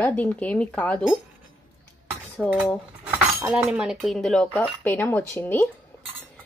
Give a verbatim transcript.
దీనికి ఏమీ కాదు. సో అలానే మనకు ఇందులో ఒక పెనం వచ్చింది.